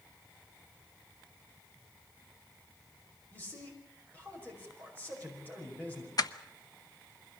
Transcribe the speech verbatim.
You see, politics are such a dirty business.